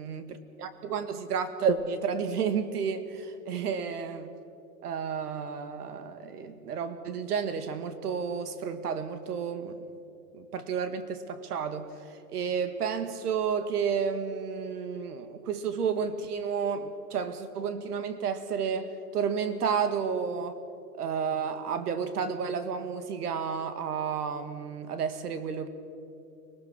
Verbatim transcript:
Mhmm, perché anche quando si tratta di tradimenti, e, uhm, e robe del genere, ceh molto sfrontato, è molto, mhmm, particolarmente sfacciato. E penso che, mhmm, questo suo continuo ceh questo suo continuamente essere tormentato, uhm, abbia portato poi la sua musica a mhmm, ad essere quello